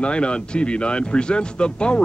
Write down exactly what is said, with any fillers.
nine on T V nine presents the Bowery